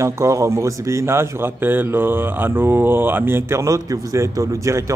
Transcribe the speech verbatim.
Encore Maurice Bina, je rappelle à nos amis internautes que vous êtes le directeur